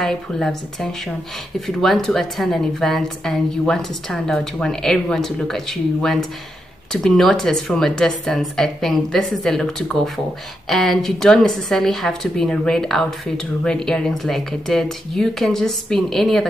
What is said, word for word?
type who loves attention. If you'd want to attend an event and you want to stand out, you want everyone to look at you, you want to be noticed from a distance, I think this is the look to go for. And you don't necessarily have to be in a red outfit or red earrings like I did. You can just be in any other